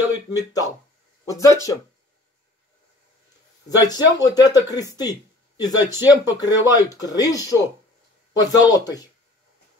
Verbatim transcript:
делают металл. Вот зачем? Зачем вот это кресты? И зачем покрывают крышу позолотой?